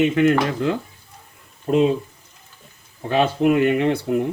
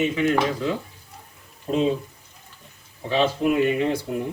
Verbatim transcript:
ఇప్పుడు ఇప్పుడు ఒక హాఫ్ స్పూన్ ఎంగ వేసుకుందాం.